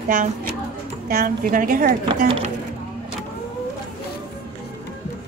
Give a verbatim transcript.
Down. Down. You're gonna get hurt. Get down.